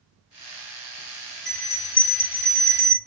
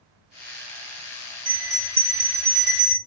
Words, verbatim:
(no speech)